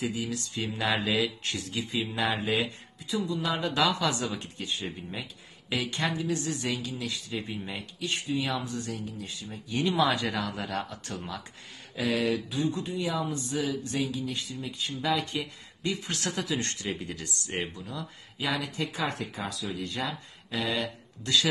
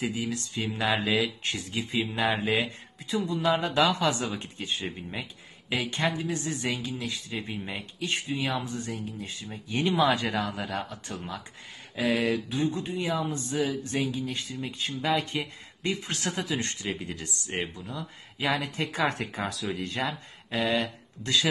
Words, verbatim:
istediğimiz filmlerle, çizgi filmlerle, bütün bunlarla daha fazla vakit geçirebilmek, kendimizi zenginleştirebilmek, iç dünyamızı zenginleştirmek, yeni maceralara atılmak, duygu dünyamızı zenginleştirmek için belki bir fırsata dönüştürebiliriz bunu. Yani tekrar tekrar söyleyeceğim, dışarı